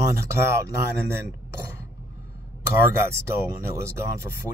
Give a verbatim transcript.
on cloud nine, and then car got stolen. It was gone for forty